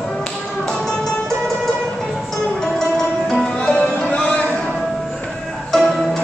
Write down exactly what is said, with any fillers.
(no speech)